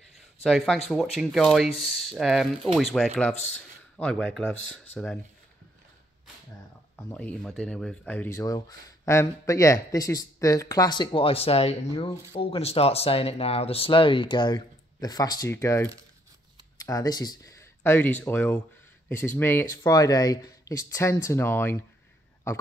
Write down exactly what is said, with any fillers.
So thanks for watching, guys. Um, always wear gloves. I wear gloves, so then uh, I'm not eating my dinner with Odie's oil. Um, but yeah, this is the classic what I say, and you're all going to start saying it now. The slower you go, the faster you go. Uh, this is Odie's oil. This is me. It's Friday. It's ten to nine.